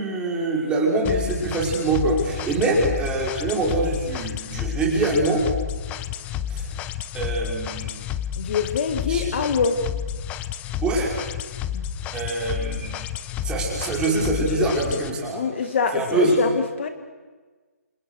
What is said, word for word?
l'allemand glissait plus facilement quoi. Et même, euh, j'ai même entendu du, du reggae allemand. Euh, du reggae allemand. Ouais. Euh, ça, ça, je sais, ça fait bizarre comme ça. Hein. J'arrive pas